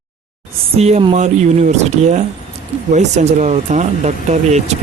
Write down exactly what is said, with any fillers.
C M R ಯೂನಿವರ್ಸಿಟಿಯ vice chancellor doctor H